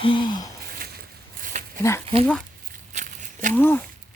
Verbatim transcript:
นี่นะเห็นปะแตงโม